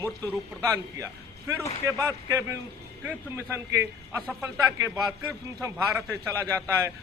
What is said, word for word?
मूर्त रूप प्रदान किया। फिर उसके बाद कृत मिशन के असफलता के बाद कृत मिशन भारत से चला जाता है